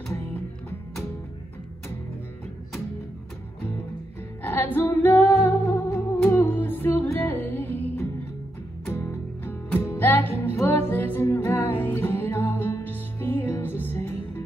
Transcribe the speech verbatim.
I don't know who's to blame. Back and forth, left and right, it all just feels the same.